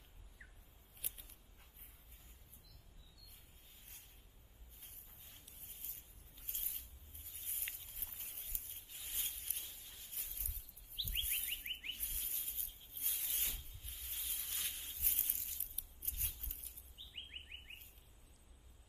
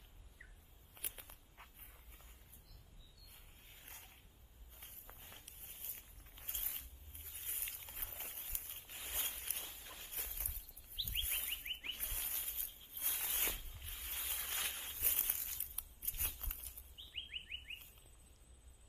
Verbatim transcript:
(no speech)